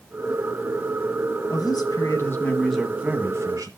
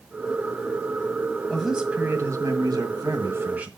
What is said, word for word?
Of this period his memories are very fresh.